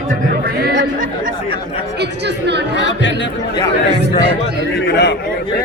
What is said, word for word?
It's just not happening. Yeah, thanks, bro. Keep it up.